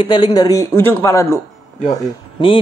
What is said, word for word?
Detailing dari ujung kepala dulu. Yo, iya. Nih